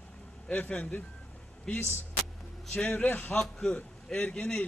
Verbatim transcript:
Efendim biz çevre hakkı Ergenekon